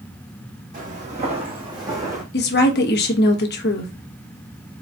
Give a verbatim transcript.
It's right that you should know the truth.